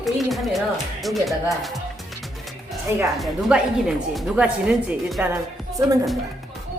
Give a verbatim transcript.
게임이 하면은 여기에다가 자기가 누가 이기는지 누가 지는지 일단은 쓰는 겁니다.